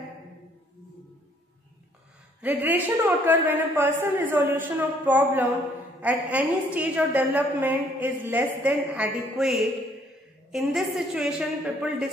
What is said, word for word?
Regression occurs when a person's resolution of problem at any stage of development is less than adequate. In this situation, people